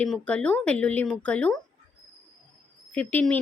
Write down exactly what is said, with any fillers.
ముక్కలు, వెల్లుల్లి ముక్కలు, ఫిఫ్టీన్